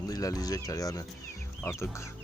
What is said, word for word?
ilerleyecekler. Yani artık